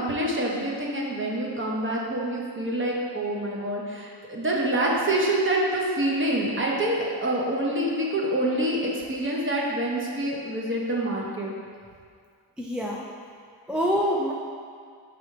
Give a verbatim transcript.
accomplish everything, and when you come back home you feel like, oh my god, the relaxation, that the feeling, I think uh, only we could only experience that once we visit the market. Yeah. Oh